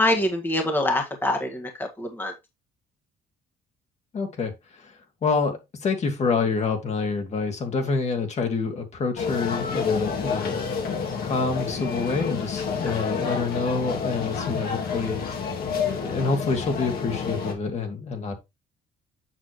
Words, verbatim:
Might even be able to laugh about it in a couple of months. Okay. Well, thank you for all your help and all your advice. I'm definitely gonna try to approach her in a in a calm, civil way and just uh, let her know, and you know, hopefully, and hopefully she'll be appreciative of it and and not